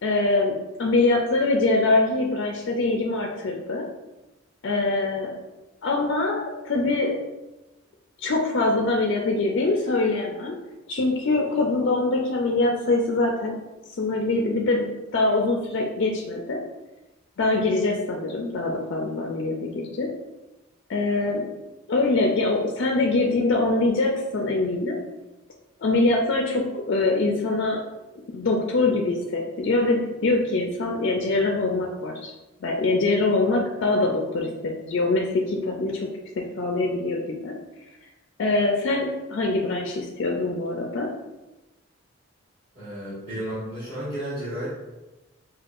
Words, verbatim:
Eee, ameliyatlara ve cerrahi branşlara ilgim artırdı. Eee, ama tabii çok fazla da ameliyata girdiğimi söyleyemem. Çünkü kadın doğumdaki ameliyat sayısı zaten sınırlıydı. Bir de daha uzun süre geçmedi. Daha gireceğiz sanırım. Daha da fazla ameliyata gireceğiz. Eee, öyle. Ya, sen de girdiğinde anlayacaksın eminim. Ameliyatlar çok e, insana doktor gibi hissettiriyor ve diyor ki insan ya cerrah olmak var. Ben, ya cerrah olmak daha da doktor hissettiriyor. Mesleki tatmini çok yüksek sağlayabiliyor gibi. Ee, sen hangi branşı istiyordun bu arada? Ee, benim aklımda şu an genel cerrahi